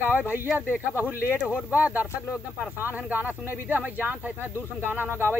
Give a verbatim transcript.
भैया देखा बहुत लेट होत बा, दर्शक लोग एकदम परेशान हैं, गाना सुनने भी दे, हमें जान था इतना दूर से गाना ना गावे।